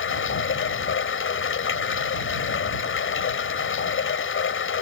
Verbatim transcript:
(no speech)